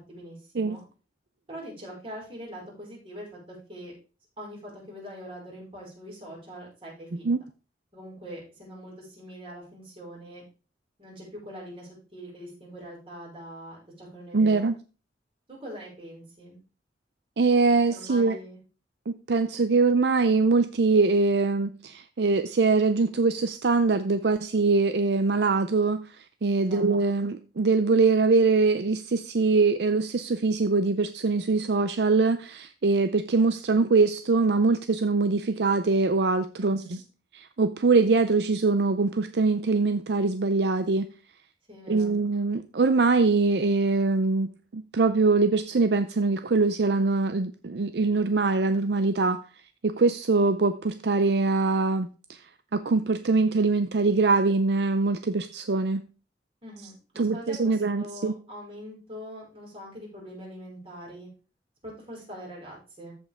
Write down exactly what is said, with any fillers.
Sì. benissimo, però diceva che alla fine il lato positivo è il fatto che s ogni foto che vedrai ora d'ora in poi sui social sai che è Mh-mh. finta. Comunque essendo molto simile alla finzione, non c'è più quella linea sottile che distingue realtà da da ciò che non è vero. Vero. Tu cosa ne pensi? Ehm, sì, Ormai penso che ormai molti, ehm, ehm, si è raggiunto questo standard quasi, ehm, malato, ehm, esatto. del del voler avere gli stessi ehm, lo stesso fisico di persone sui social, ehm, perché mostrano questo, ma molte sono modificate o altro. Oppure dietro ci sono comportamenti alimentari sbagliati. Sì, è vero. Ehm, ormai, ehm, proprio le persone pensano che quello sia la no l il il normale, la normalità e questo può portare a a comportamenti alimentari gravi in molte persone. Mh-mh. Ma Tu che secondo te cosa ne questo pensi? aumento, non lo so, anche di problemi alimentari, soprattutto forse tra le ragazze